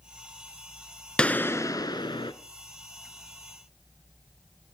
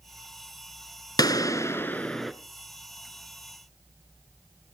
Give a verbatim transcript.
(no speech)